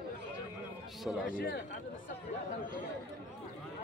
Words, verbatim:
الصلاة على النبي.